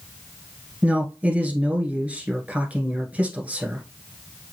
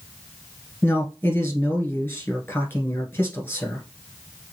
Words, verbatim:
No, it is no use your cocking your pistol, sir.